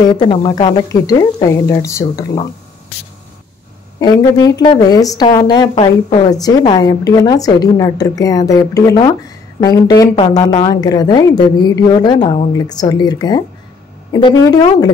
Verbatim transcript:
சேர்த்து நம்ம கலக்கிட்டு பெயிண்ட் அடிச்சு விட்டுறலாம். எங்கள் வீட்டில் வேஸ்ட்டான பைப்பை வச்சு நான் எப்படியெல்லாம் செடி நட்டிருக்கேன், அதை எப்படியெல்லாம் மெயின்டைன் பண்ணலாங்கிறத இந்த வீடியோவில் நான் உங்களுக்கு சொல்லியிருக்கேன். இந்த வீடியோ உங்களுக்கு